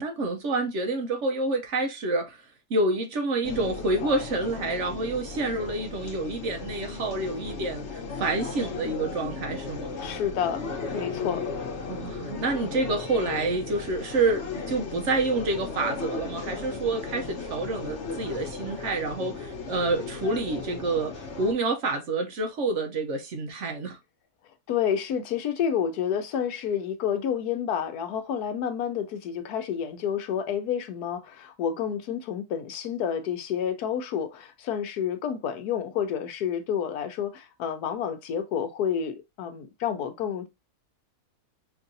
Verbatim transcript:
但可能做完决定之后，又会开始有一这么一种回过神来，然后又陷入了一种有一点内耗，有一点反省的一个状态，是吗？是的，没错。那你这个后来就是是就不再用这个法则了吗？还是说开始调整了自己的心态，然后呃处理这个五秒法则之后的这个心态呢？对，是，其实这个我觉得算是一个诱因吧。然后后来慢慢的自己就开始研究说，哎，为什么我更遵从本心的这些招数算是更管用，或者是对我来说，呃，往往结果会，嗯，让我更